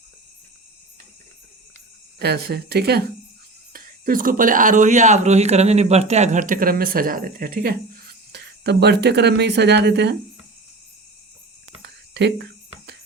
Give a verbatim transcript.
ऐसे, ठीक है। तो इसको पहले आरोही या अवरोही क्रम यानी बढ़ते या घटते क्रम में सजा देते हैं, ठीक है। तब बढ़ते क्रम में ही सजा देते हैं, ठीक।